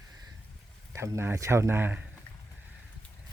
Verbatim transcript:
ทำนาชาวนา